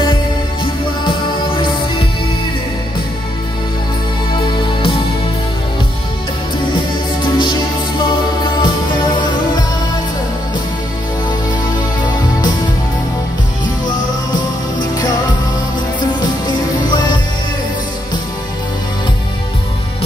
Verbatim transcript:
(no speech)